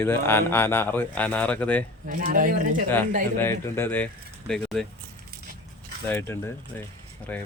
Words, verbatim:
ഇത് അനാറ് അനാറൊക്കെ ദേ ഇതായിട്ടുണ്ട്. അതെ ഇതായിട്ടുണ്ട് ഇതായിട്ടുണ്ട് നിറയെ